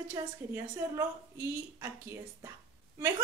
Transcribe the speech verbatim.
Quería hacerlo y aquí está. Mejor